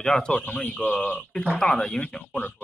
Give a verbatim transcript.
国家造成了一个非常大的影响，或者说